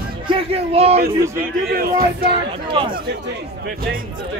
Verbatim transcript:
Kick it long, you can give it right back to us. fifteen. fifteen.